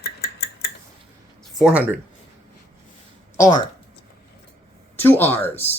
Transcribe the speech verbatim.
four hundred. R. Two R's.